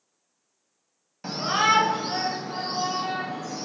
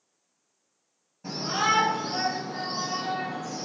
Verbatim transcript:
(no speech)